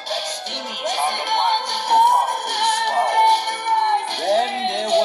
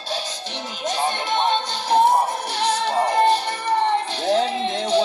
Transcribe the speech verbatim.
Then there was